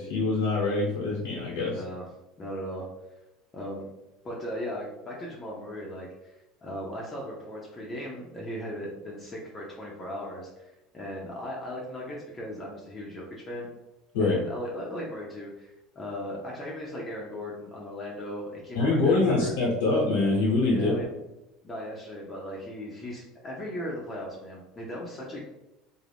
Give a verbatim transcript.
He was not ready for this game, I guess. No, not at all. Um, but uh, yeah, back to Jamal Murray. Like, um, I saw reports pre-game that he had been been sick for twenty-four hours, and I, I like the Nuggets because I'm just a huge Jokic fan, Right. and I like, I like Murray too. Uh, actually, I really just like Aaron Gordon on Orlando. He came out Aaron really Gordon has hurt. stepped up, man. He really Yeah, I did. mean, not yesterday, but like he he's every year in the playoffs, man. Like that was such a